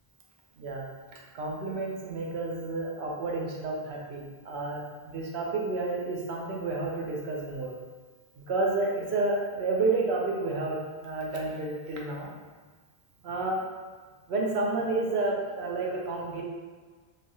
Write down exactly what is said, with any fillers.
Yeah, compliments make us uh, awkward instead of happy. Uh, this topic we are, is something we have to discuss more because uh, it's a everyday topic we have uh, done till, till now. Uh, when someone is uh, uh, like a compliment